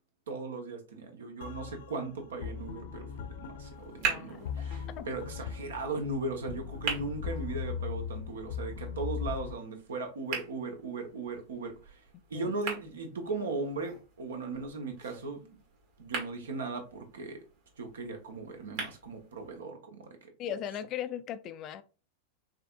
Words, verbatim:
todos los días tenía. Yo, yo no sé cuánto pagué en Uber, pero fue demasiado dinero. Pero exagerado en Uber. O sea, yo creo que nunca en mi vida había pagado tanto Uber. O sea, de que a todos lados, a donde fuera, Uber, Uber, Uber, Uber, Uber. Y yo no, y tú como hombre, o bueno, al menos en mi caso, yo no dije nada porque yo quería como verme más como proveedor, como de que... Sí, o sea, no querías escatimar.